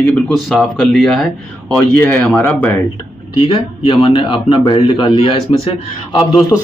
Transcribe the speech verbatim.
ये बिल्कुल साफ कर लिया है और ये है हमारा बेल्ट। ठीक है, ये हमने अपना बेल्ट निकाल लिया इसमें से। अब दोस्तों